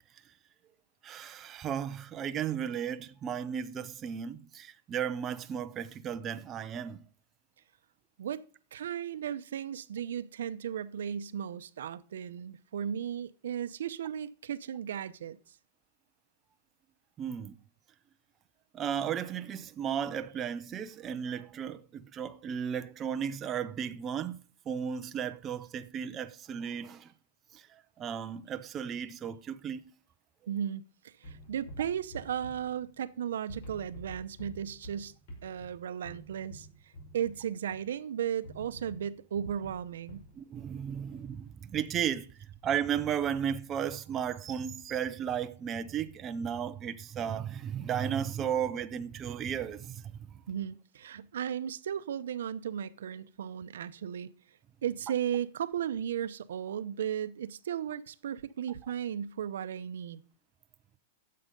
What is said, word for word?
Uh, I can relate. Mine is the same. They're much more practical than I am. What kind of things do you tend to replace most often? For me, is usually kitchen gadgets. Hmm. Uh, or definitely small appliances and electro- electro- electronics are a big one. Phones, laptops, they feel obsolete, um, obsolete so quickly. Mhm. The pace of technological advancement is just uh, relentless. It's exciting, but also a bit overwhelming. It is. I remember when my first smartphone felt like magic, and now it's a dinosaur within two years. Mhm. I'm still holding on to my current phone, actually. It's a couple of years old, but it still works perfectly fine for what I need.